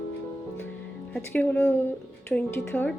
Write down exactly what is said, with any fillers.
আজকে হলো twenty third